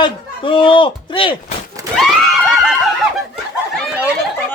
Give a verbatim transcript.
One, two, three!